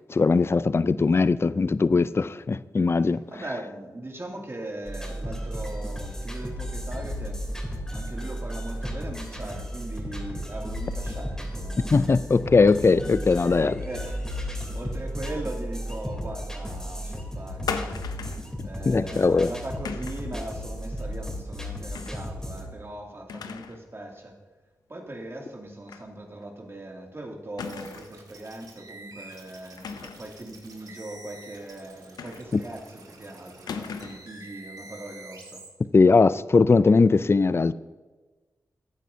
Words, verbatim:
Sicuramente sarà stato anche tuo merito in tutto questo, immagino. Vabbè, diciamo che l'altro figlio del proprietario, che anche lui lo parla molto bene, non sa, quindi ha voluto lasciare. ok, ok, ok, no dai. Oltre, oltre a quello ti dico, guarda, eh, eh, cavolo. È stata così, me la sono messa via, non sono neanche arrabbiato, eh, però fa, fa comunque specie. Poi per il resto mi sono sempre trovato bene. Tu hai avuto questa esperienza, comunque qualche litigio, qualche, qualche stress più che altro, litigi è una parola grossa. Sì, ah, sfortunatamente sì, in realtà.